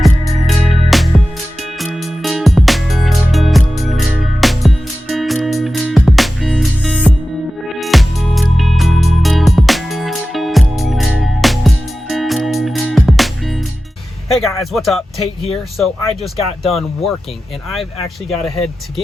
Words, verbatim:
Hey guys, what's up? Tate here. So I just got done working and I've actually got to head to